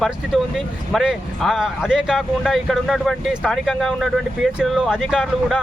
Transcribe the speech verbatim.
పరిస్థితి ఉంది. మరి అదే కాకుండా ఇక్కడ ఉన్నటువంటి స్థానికంగా ఉన్నటువంటి పిహెచ్సిలలో అధికారులు కూడా